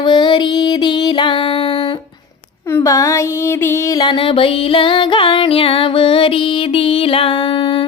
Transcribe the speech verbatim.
वरी दिला बाई दिला न बैल गाण्यावरी दिला.